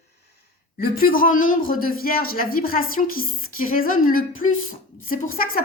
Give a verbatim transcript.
Le plus grand nombre de vierges, la vibration qui, qui résonne le plus. C'est pour ça que ça